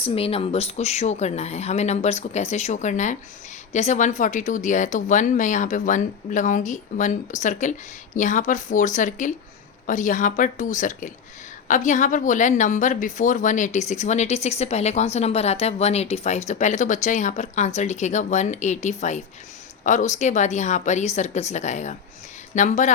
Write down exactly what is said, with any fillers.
में नंबर्स को शो करना है। हमें नंबर्स को कैसे शो करना है, जैसे वन फोर्टी टू दिया है तो वन मैं यहाँ पे वन लगाऊंगी, वन सर्किल, यहाँ पर फोर सर्किल और यहाँ पर टू सर्किल। अब यहाँ पर बोला है number before one eighty six, one eighty six से पहले कौन सा नंबर आता है, वन एटी फाइव। तो पहले तो बच्चा यहाँ पर आंसर लिखेगा वन एटी फाइव और उसके बाद यहाँ पर ये सर्कल्स लगाएगा। नंबर